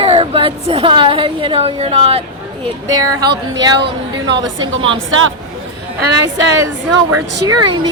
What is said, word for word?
but uh, you know, you're not there helping me out and doing all the single mom stuff. And I says, no, we're cheering